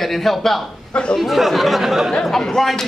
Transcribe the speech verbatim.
and help out. I'm grinding.